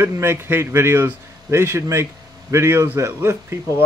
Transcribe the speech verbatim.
shouldn't make hate videos. They should make videos that lift people up.